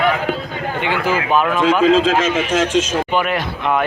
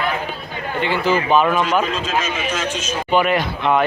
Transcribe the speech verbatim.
এটা কিন্তু বারো নম্বর। পরে